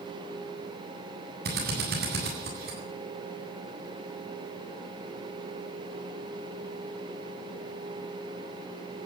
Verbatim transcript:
(no speech)